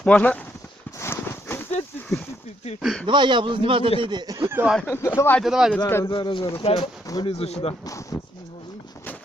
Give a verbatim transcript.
Можна? Давай я буду знімати, ти йди. Давай, давайте, давайте, чекайте. Зараз, зараз, зараз, я вилізу сюди.